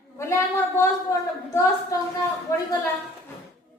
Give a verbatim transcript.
बोले आम बस दस टंका बढ़ीगला